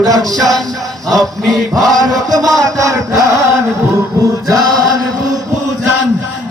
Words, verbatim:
production আপনি ভারত মাতার প্রাণ বুবু জান বুবু জান